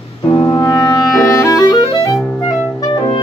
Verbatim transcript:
(no speech)